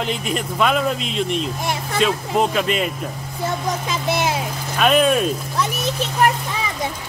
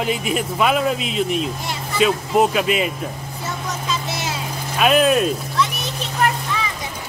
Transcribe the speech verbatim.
Olha aí dentro, fala pra mim, Juninho. É, seu boca aberta. Seu boca aberta. Aê! Olha aí que gostosa.